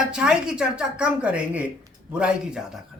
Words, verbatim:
अच्छाई की चर्चा कम करेंगे, बुराई की ज्यादा करेंगे।